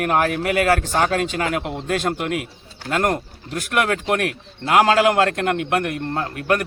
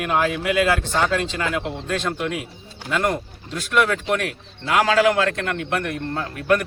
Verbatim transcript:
నేను ఆ ఎమ్మెల్యే గారికి సహకరించిన అనే ఒక ఉద్దేశంతో నన్ను దృష్టిలో పెట్టుకొని నా మండలం వారికి నన్ను ఇబ్బంది ఇబ్బంది